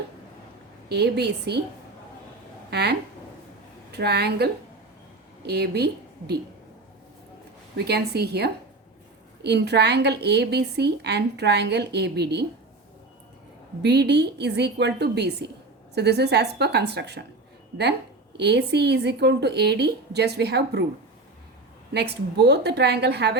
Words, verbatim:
A B C and triangle A B D. We can see here in triangle A B C and triangle A B D, B D is equal to B C. So this is as per construction. Then A C is equal to A D, just we have proved. Next, both the triangle have a